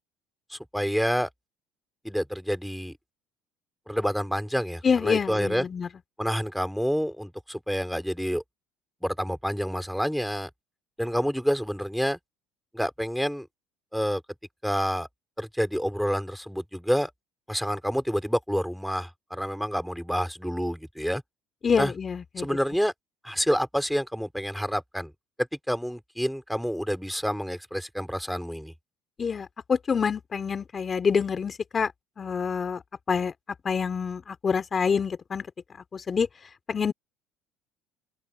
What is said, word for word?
supaya tidak terjadi perdebatan panjang ya, Iya karena iya, itu akhirnya bener. menahan kamu untuk supaya nggak jadi bertambah panjang masalahnya, dan kamu juga sebenarnya nggak pengen, eee, ketika terjadi obrolan tersebut juga, pasangan kamu tiba-tiba keluar rumah karena memang nggak mau dibahas dulu gitu ya. Iya Nah, iya, kayak gitu. sebenarnya hasil apa sih yang kamu pengen harapkan ketika mungkin kamu udah bisa mengekspresikan perasaanmu ini? Iya, aku cuman pengen kayak didengerin sih, Kak, eee, apa ya apa yang aku rasain gitu kan ketika aku sedih, pengen